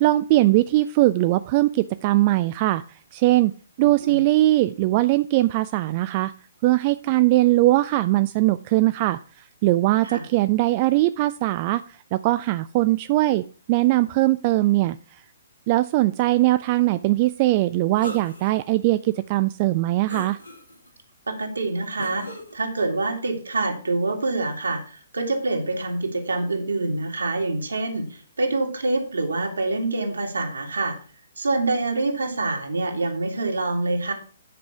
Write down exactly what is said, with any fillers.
ลองเปลี่ยนวิธีฝึกหรือว่าเพิ่มกิจกรรมใหม่ค่ะ เช่นดูซีรีส์หรือว่าเล่นเกมภาษานะคะเพื่อให้การเรียนรู้อะค่ะมันสนุกขึ้นค่ะหรือว่าจะค่ะเขียนไดอารี่ภาษาแล้วก็หาคนช่วยแนะนำเพิ่มเติมเนี่ยแล้วสนใจแนวทางไหนเป็นพิเศษหรือว่าอยากได้ไอเดียกิจกรรมเสริมไหมอะคะ ปกตินะคะถ้าเกิดว่าติดขัดหรือว่าเบื่อค่ะก็จะเปลี่ยนไปทำกิจกรรมอื่นๆนะคะอย่างเช่นไปดูคลิปหรือว่าไปเล่นเกมภาษาค่ะส่วนไดอารี่ภาษาเนี่ยยังไม่เคยลองเลยค่ะ